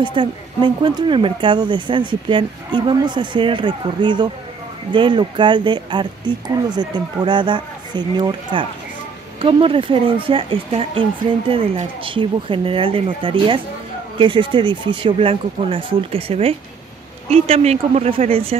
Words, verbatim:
Me encuentro en el mercado de San Ciprián y vamos a hacer el recorrido del local de artículos de temporada Señor Carlos. Como referencia está enfrente del Archivo General de Notarías, que es este edificio blanco con azul que se ve, y también como referencia